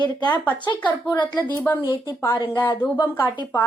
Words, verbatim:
இருக்கேன். பச்சை கற்பூரத்துல தீபம் ஏத்தி பாருங்க, தூபம் காட்டி பாருங்க.